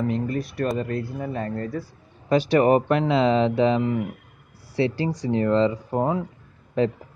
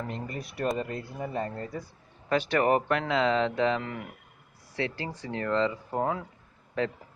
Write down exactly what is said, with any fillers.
English to other regional languages. First open uh, the um, settings in your phone by